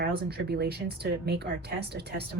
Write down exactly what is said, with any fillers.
trials and tribulations to make our test a testimony